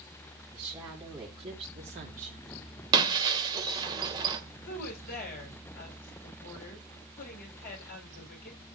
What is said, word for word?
The shadow eclipsed the sunshine. Who is there? asked the porter, putting his head out of the wicket.